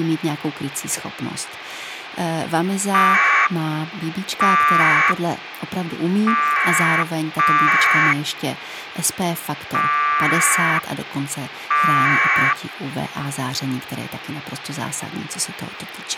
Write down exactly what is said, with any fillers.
mít nějakou krycí schopnost. Vamiza má bíbička, která tohle opravdu umí a zároveň tato bíbička má ještě S P F faktor padesát a dokonce chrání i proti U V A záření, které je taky naprosto zásadní, co se tohoto týče.